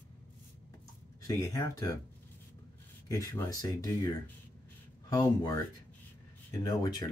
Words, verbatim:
So you have to, I guess you might say, do your homework and know what you're